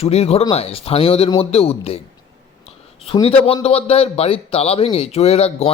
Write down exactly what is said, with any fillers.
চুরির ঘটনায় স্থানীয়দের মধ্যে উদ্বেগ। সুনিতা বন্দ্যোপাধ্যায়ের বাড়ির তালা ভেঙে চোরেরা